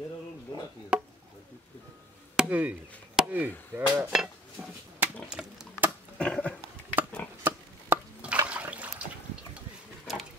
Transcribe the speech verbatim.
Hey, hey, yeah.